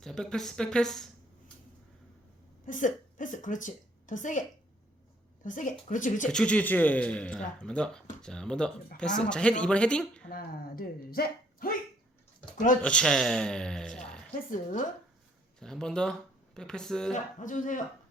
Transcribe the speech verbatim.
자, 백패스, 백패스. 패스, 패스. 그렇지. 더 세게. 더 세게. 그렇지, 그렇지. 그렇지, 그렇지. 자, 한 번 더. 자, 한 번 더. 패스. 자, 헤드. 이번 헤딩. 하나, 둘, 셋. 허이. 그렇지. 그렇지. 자, 패스. 자, 한 번 더. 백패스. 자, 가져오세요.